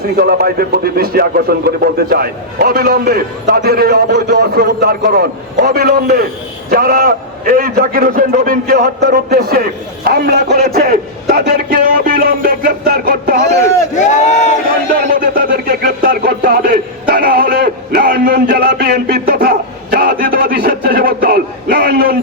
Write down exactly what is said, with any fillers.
শৃঙ্খলা বাহিনীর প্রতি দৃষ্টি আকর্ষণ করে বলতে চাই, অবিলম্বে তাদের এই অবৈধ অস্ত্র উদ্ধার করুন। অবিলম্বে যারা এই জাকির হোসেন রবিনকে হত্যার উদ্দেশ্যে হামলা করেছে তাদেরকে অবিলম্বে গ্রেফতার করতে হবে, ঘন্টার মধ্যে তাদেরকে গ্রেফতার করতে হবে। তা না হলে নারায়ণগঞ্জ জেলা বিএনপি তথা জাতীয়তাবাদী স্বেচ্ছাসেবক দল নারায়ণগঞ্জ